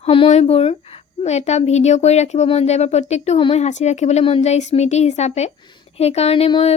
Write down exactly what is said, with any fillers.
সময়বোৰ এটা ভিডিঅ' কৰি ৰাখিব মন যায় বা প্ৰত্যেকটো সময় সাঁচি ৰাখিবলৈ মন যায় স্মৃতি হিচাপে। সেইকাৰণে মই